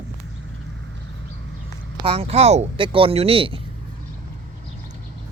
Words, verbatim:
ทางเข้าแต่ก่อนอยู่นี่